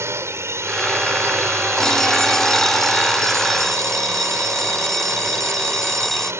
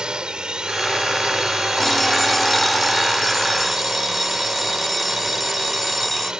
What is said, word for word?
(no speech)